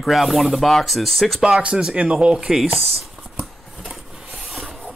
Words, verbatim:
grab one of the boxes. Six boxes in the whole case.